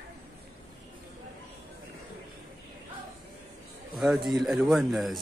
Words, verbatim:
وهذه الألوان